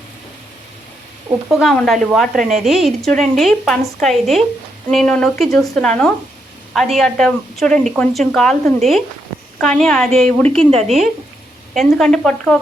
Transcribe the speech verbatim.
ఉప్పుగా ఉండాలి వాటర్ అనేది. ఇది చూడండి పనసకాయ, ఇది నేను నొక్కి చూస్తున్నాను, అది అట్ట చూడండి కొంచెం కాలుతుంది, కానీ అది ఉడికింది. అది ఎందుకంటే పట్టుకో